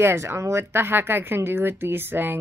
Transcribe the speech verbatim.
Yes, on what the heck I can do with these things.